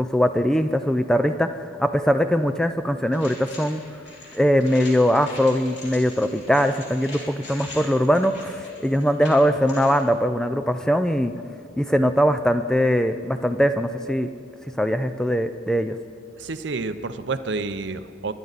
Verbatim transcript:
su baterista, su guitarrista, a pesar de que muchas de sus canciones ahorita son eh, medio afrobeat, medio tropicales, se están yendo un poquito más por lo urbano, ellos no han dejado de ser una banda, pues una agrupación, y, y se nota bastante, bastante eso. No sé si, si sabías esto de, de ellos. Sí, sí, por supuesto, y